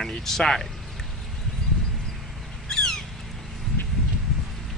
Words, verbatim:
on each side.